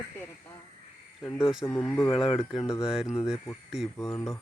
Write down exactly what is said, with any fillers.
രണ്ടു ദിവസം മുമ്പ് വിളവെടുക്കേണ്ടതായിരുന്നു. ഇതേ പൊട്ടി ഇപ്പോൾ കണ്ടോ.